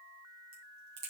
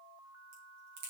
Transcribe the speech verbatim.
(no speech)